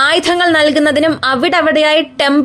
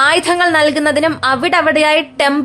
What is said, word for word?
ആയുധങ്ങൾ നൽകുന്നതിനും അവിടവിടെയായി ടെമ്പ്